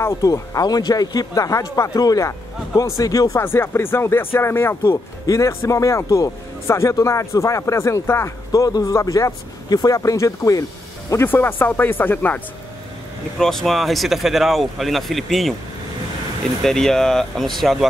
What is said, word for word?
Alto, aonde a equipe da Rádio Patrulha conseguiu fazer a prisão desse elemento. E nesse momento, Sargento Nadson vai apresentar todos os objetos que foi apreendido com ele. Onde foi o assalto aí, Sargento Nadson? Ali próximo à Receita Federal, ali na Filipinho. Ele teria anunciado o